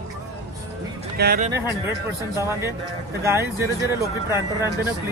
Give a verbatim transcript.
कह रहे हैं हंड्रेड परसेंट देवांगे। तो गाइस जेरे जेरे लोग टोरंटो रहते हैं